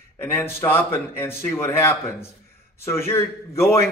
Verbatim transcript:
and then stop and, and see what happens. So as you're going